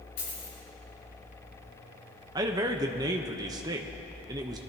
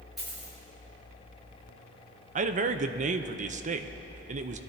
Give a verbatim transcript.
I had a very good name for the estate, and it was